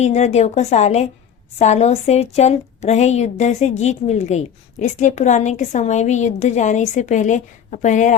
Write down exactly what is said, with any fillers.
इंद्रदेव को साले सालों से चल रहे युद्ध से जीत मिल गई। इसलिए पुराने के समय भी युद्ध जाने से पहले पहले